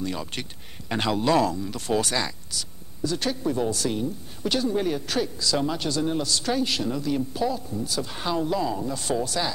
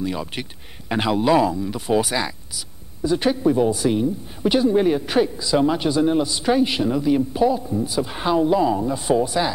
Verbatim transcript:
the object and how long the force acts. There's a trick we've all seen, which isn't really a trick so much as an illustration of the importance of how long a force acts.